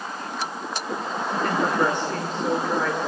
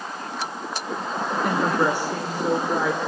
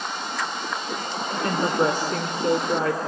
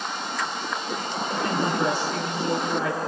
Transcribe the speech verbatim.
And the brushing so bright.